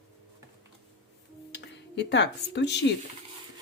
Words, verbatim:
І так, стучит